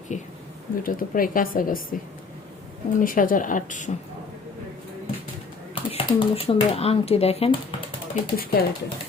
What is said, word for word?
কি দুটো তো প্রায় কাছাকাছি। উনিশ হাজার আটশো। সুন্দর সুন্দর আংটি দেখেন একুশ ক্যারেটের।